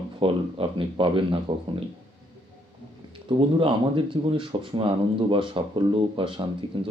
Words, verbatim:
ফল আপনি পাবেন না কখনোই। তো বন্ধুরা, আমাদের জীবনে সবসময় আনন্দ বা সাফল্য বা শান্তি কিন্তু